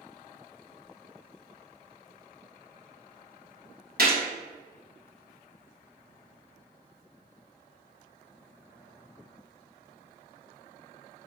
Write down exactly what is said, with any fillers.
(no speech)